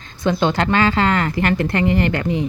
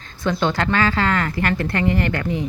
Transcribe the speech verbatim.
ส่วนโตถัดมาค่ะที่หั่นเป็นแท่งใหญ่ๆแบบนี้